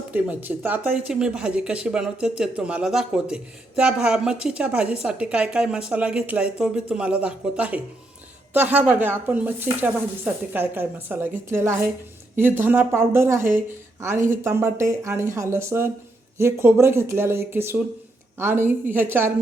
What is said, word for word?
ती मच्छी. तर आता हिची मी भाजी कशी बनवते ते तुम्हाला दाखवते. त्या भा मच्छीच्या भाजीसाठी काय काय मसाला घेतला आहे तो बी तुम्हाला दाखवत आहे. तर हा बघा, आपण मच्छीच्या भाजीसाठी काय काय मसाला घेतलेला आहे. ही धना पावडर आहे आणि ही टमाटे आणि हा लसण, हे खोबरं घेतलेलं आहे किसून आणि ह्या चार